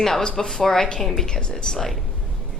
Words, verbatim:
That was before I came because it's like